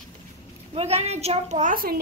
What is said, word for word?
We're gonna jump off and